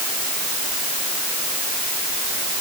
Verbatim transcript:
(no speech)